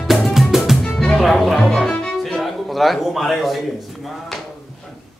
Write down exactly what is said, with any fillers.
Otra, otra, otra. Sí, algo. ¿Otra vez? Hubo mareo ahí. Sí, más.